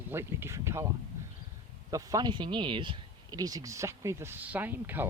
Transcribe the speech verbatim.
completely different colour. The funny thing is, it is exactly the same colour.